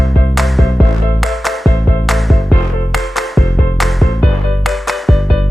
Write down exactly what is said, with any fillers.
(no speech)